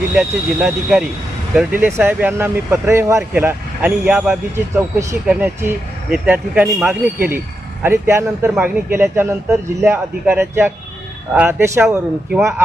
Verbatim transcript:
जिल्ह्याचे जिल्हाधिकारी कर्डिले साहेब यांना मी पत्रव्यवहार केला आणि या बाबीची चौकशी करण्याची त्या ठिकाणी मागणी केली आणि त्यानंतर मागणी केल्याच्या नंतर जिल्हा अधिकाऱ्याच्या आदेशावरून किंवा